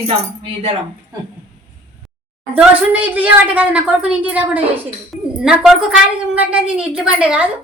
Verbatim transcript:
తింటాం మీ ఇద్దరం. దోషుని ఇడ్లీ చేయబట్టే కదా నా కొడుకుని ఇంటికి రాకుండా చేసింది. నా కొడుకు ఖాళీ ముంగట్నే దీని ఇడ్లీ బండే కాదు.